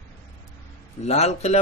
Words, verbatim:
Lal Qila